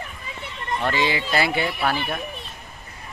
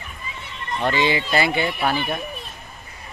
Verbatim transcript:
और ये टैंक है पानी का।